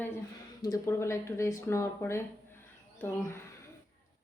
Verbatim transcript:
দুপুরবেলা একটু রেস্ট নেওয়ার পরে তো